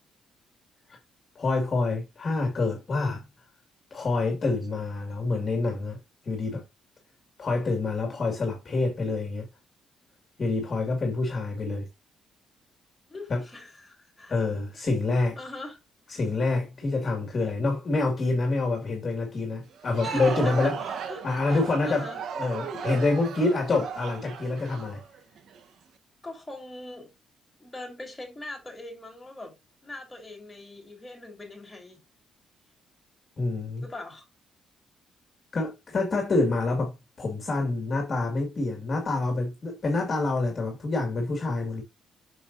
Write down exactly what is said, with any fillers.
พลอยพลอยถ้าเกิดว่าพลอยตื่นมาแล้วเหมือนในหนังอะอยู่ดีแบบพลอยตื่นมาแล้วพลอยสลับเพศไปเลยอย่างเงี้ยอยู่ดีพลอยก็เป็นผู้ชายไปเลยแบบเออสิ่งแรก อ่าฮะ สิ่งแรกที่จะทำคืออะไรนอกไม่เอากรีนนะไม่เอาแบบเห็นตัวเองและกรีนนะอ่ะแบบเลยจุดนั้นไปแล้วอ่ะอันนั้นทุกคนน่าจะเออเห็นตัวเองปุ๊บกรีนอ่ะจบอ่ะหลังจากกรีนแล้วจะทำอะไร ก็คงเดินไปเช็คหน้าตัวเองมั้งว่าแบบหน้าตัวเองในอีกเพศหนึ่งเป็นยังไง อืม หรือเปล่า ก็ถ้าถ้าตื่นมาแล้วแบบผมสั้นหน้าตาไม่เปลี่ยนหน้าตาเราเป็นเป็นหน้าตาเราแหละแต่แบบทุกอย่างเป็นผู้ชายหมดเลย